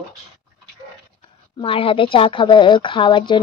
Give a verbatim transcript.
মার হাতে চা খাবার খাওয়ার জন্য